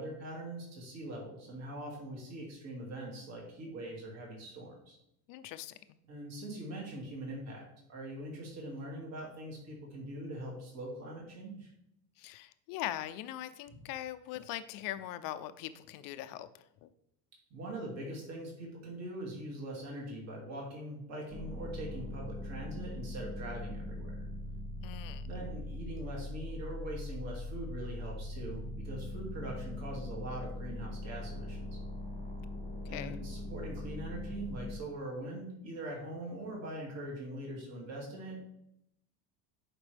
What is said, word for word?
weather patterns to sea levels and how often we see extreme events like heat waves or heavy storms. Interesting. And since you mentioned human impact, are you interested in learning about things people can do to help slow climate change? Yeah, you know, I think I would like to hear more about what people can do to help. One of the biggest things people can do is use less energy by walking, biking, or taking public transit instead of driving everywhere. Mm, Then eating less meat or wasting less food really helps too, because food production causes a lot of greenhouse gas emissions. okay. And supporting clean energy like solar or wind, either at home or by encouraging leaders to invest in it,